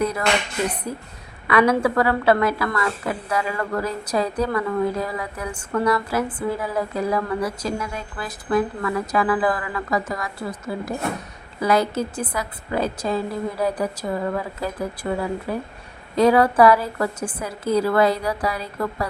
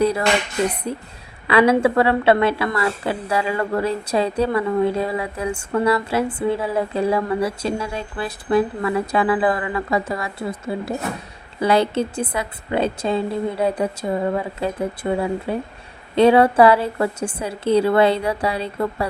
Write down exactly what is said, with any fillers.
ఈరోజు వచ్చేసి అనంతపురం టమాటా మార్కెట్ ధరల గురించి అయితే మనం వీడియోలో తెలుసుకుందాం ఫ్రెండ్స్. వీడియోలోకి వెళ్ళే ముందు చిన్న రిక్వెస్ట్ ఫ్రెండ్స్, మన ఛానల్ ఎవరైనా కొత్తగా చూస్తుంటే లైక్ ఇచ్చి సబ్స్క్రైబ్ చేయండి. వీడియో అయితే చివరి వరకు అయితే చూడండి ఫ్రెండ్స్. ఈరోజు తారీఖు వచ్చేసరికి ఇరవై ఐదో తారీఖు ప